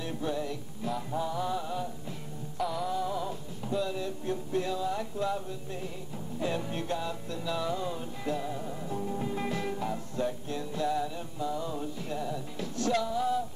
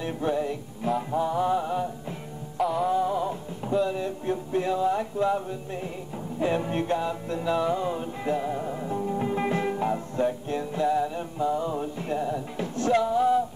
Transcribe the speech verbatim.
They break my heart. Oh, but if you feel like loving me, if you got the notion, I second that emotion. So